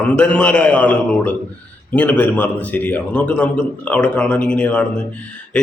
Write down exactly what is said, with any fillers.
അന്ധന്മാരായ ആളുകളോട് ഇങ്ങനെ പെരുമാറുന്നത് ശരിയാണോ? നമുക്ക് നമുക്ക് അവിടെ കാണാൻ ഇങ്ങനെയാണ് കാണുന്നത്.